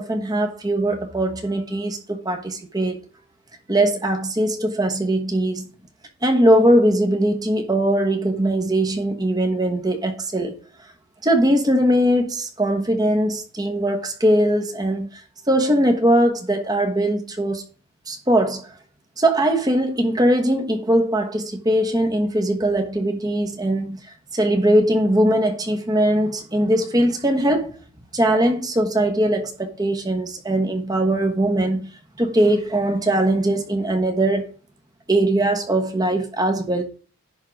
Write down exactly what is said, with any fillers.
often have fewer opportunities to participate, less access to facilities, and lower visibility or recognition even when they excel. So these limits confidence, teamwork skills, and social networks that are built through s- sports. So I feel encouraging equal participation in physical activities and celebrating women achievements in these fields can help challenge societal expectations and empower women to take on challenges in another areas of life as well.